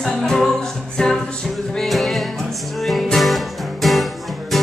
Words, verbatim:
Most of the time she was being sweet.